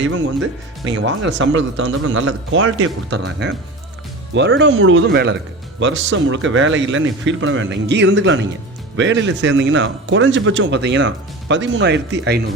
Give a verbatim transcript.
இவங்க வந்து நீங்கள் வாங்குகிற சம்பளத்துக்கு தகுந்தப்போ நல்ல குவாலிட்டியாக கொடுத்துட்றாங்க. வருடம் முழுவதும் வேலை இருக்குது. வருஷம் முழுக்க வேலை இல்லைன்னு நீங்கள் ஃபீல் பண்ண வேண்டாம். இங்கேயும் இருந்துக்கலாம். நீங்கள் வேலையில் சேர்ந்தீங்கன்னா குறைஞ்சபட்சம் பார்த்தீங்கன்னா பதிமூணாயிரத்தி ஐநூறு